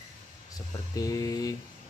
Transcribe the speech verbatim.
seperti